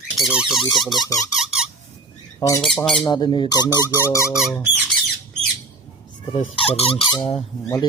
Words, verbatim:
So guys, so dito pala siya. Ang pangalan natin dito, medyo stress pa rin siya. Mali